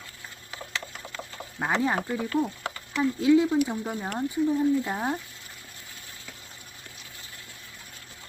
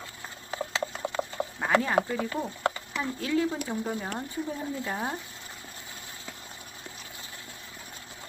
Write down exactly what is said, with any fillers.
많이 안 끓이고 한 일, 이 분 정도면 충분합니다.